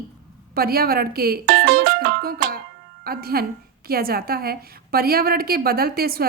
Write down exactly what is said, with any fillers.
पर्यावरण के समस्त घटकों का अध्ययन किया जाता है। पर्यावरण के बदलते